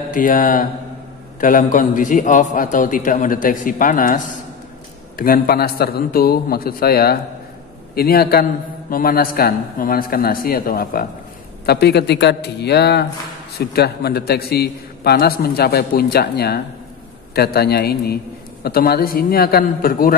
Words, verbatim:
dia dalam kondisi off atau tidak mendeteksi panas dengan panas tertentu, maksud saya ini akan memanaskan memanaskan nasi atau apa. Tapi ketika dia sudah mendeteksi panas mencapai puncaknya, datanya ini otomatis ini akan berkurang.